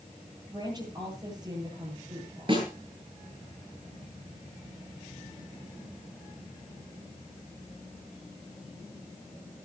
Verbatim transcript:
Branch is also soon become street cred.